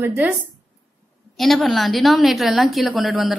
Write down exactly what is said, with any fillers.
with this என்ன பண்ணலாம், denominator எல்லாம் கீழே கொண்டுட்டு வந்துடலாம்.